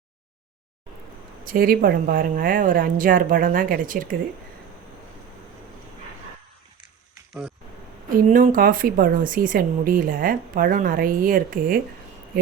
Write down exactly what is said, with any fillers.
செரி பழம் பாருங்கள், ஒரு அஞ்சாறு பழம் தான் கிடச்சிருக்குது. இன்னும் காஃபி பழம் சீசன் முடியல, பழம் நிறைய இருக்குது.